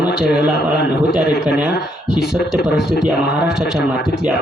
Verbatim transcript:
वेळेला मला नव्हत्या रे कन्या, ही सत्य परिस्थिती या महाराष्ट्राच्या मातीतली